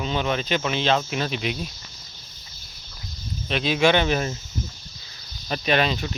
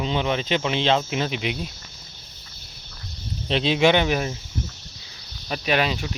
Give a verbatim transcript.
ઉંમરવાળી છે પણ એ આવતી નથી ભેગી. એક એ ઘરે અત્યારે અહીં છૂટી